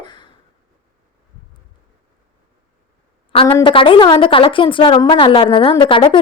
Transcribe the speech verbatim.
அங்கே அந்த கடையில் வந்து கலெக்ஷன்ஸ்லாம் ரொம்ப நல்லா இருந்தது. அந்த கடை